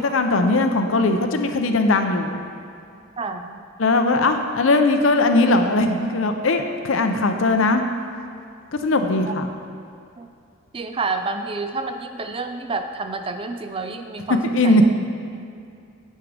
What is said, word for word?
ฆาตกรรมต่อเนื่องของเกาหลีเขาจะมีคดีดังๆอยู่แล้วเราก็อ้าวเรื่องนี้ก็อันนี้เหรออะไรคือเราเอ๊ะเคยอ่านข่าวเจอนะก็สนุกดีค่ะจริงค่ะบางทีถ้ามันยิ่งเป็นเรื่องที่แบบทำมาจากเรื่องจริงเรายิ่งมีความอิน